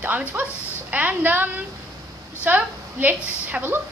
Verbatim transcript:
the army force, and um, so let's have a look.